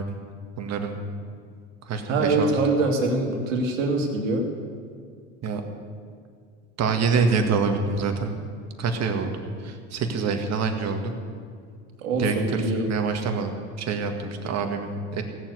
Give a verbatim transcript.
Bunların kaçta? Ha Beş evet, altı. harbiden senin bu tır işleri nasıl gidiyor? Ya daha yedi ehliyet alabildim zaten. Kaç ay oldu? Sekiz ay falan anca oldu. Olsun Direkt tır olsun. sürmeye başlamadım. Şey yaptım işte abimin